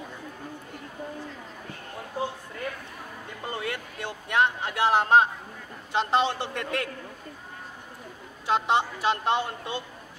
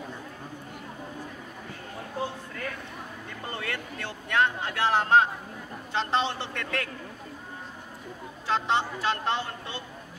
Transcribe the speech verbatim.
Untuk strip di peluit tiupnya agak lama. Contoh untuk titik. Contoh contoh untuk